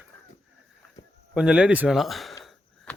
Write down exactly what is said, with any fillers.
கொஞ்சம் லேடிஸ் வேணாம்.